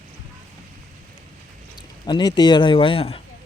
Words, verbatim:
อันนี้ตีอะไรไว้อ่ะ